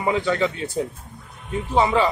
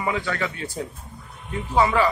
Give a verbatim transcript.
সম্মানের জায়গা দিয়েছেন, কিন্তু আমরা